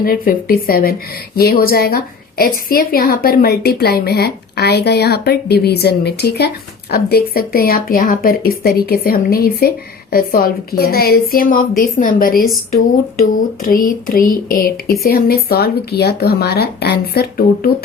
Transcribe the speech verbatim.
Hundred fifty seven, ये हो जाएगा। एच सी एफ यहाँ पर मल्टीप्लाई में है, आएगा यहाँ पर डिवीजन में, ठीक है। अब देख सकते हैं आप यहाँ पर इस तरीके से हमने इसे सॉल्व किया। The LCM of this number is to to three three eight. इसे हमने सॉल्व किया तो हमारा आंसर टू टू